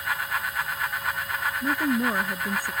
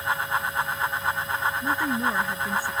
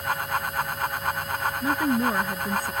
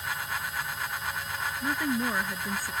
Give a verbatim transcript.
Nothing more had been supplied.